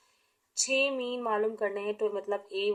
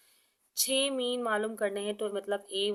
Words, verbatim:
छह मीन मालूम करने हैं तो मतलब ए